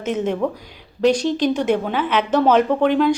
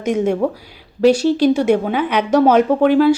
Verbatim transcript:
তিল দেব, বেশি কিন্তু দেব না, একদম অল্প পরিমাণ